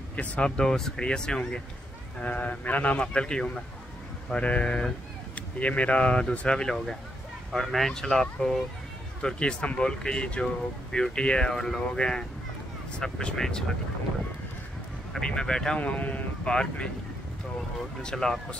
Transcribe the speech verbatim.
कि सब दोस्त खैरियत से होंगे। आ, मेरा नाम अब्दुल क़य्यूम है और ये मेरा दूसरा व्लॉग है और मैं इंशाल्लाह आपको तुर्की इस्तांबुल की जो ब्यूटी है और लोग हैं सब कुछ मैं इंशाल्लाह दिखाऊंगा। अभी मैं बैठा हुआ हूँ पार्क में, तो इंशाल्लाह आपको